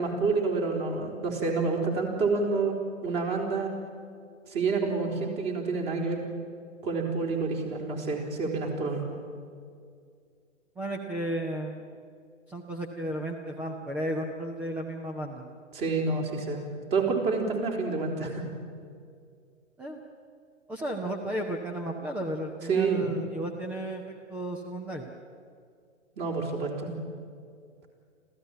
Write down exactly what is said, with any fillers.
más público, pero no, no sé, no me gusta tanto cuando una banda se llena como con gente que no tiene nada que ver con el público original. No sé, si opinas tú. Bueno, es que son cosas que de repente van fuera de control de la misma banda. Sí, no, sí sé. Todo es culpa de internet a fin de cuentas. Eh, o sea, es mejor para ellos porque ganan más plata, pero sí, igual tiene efectos secundarios. No, por supuesto.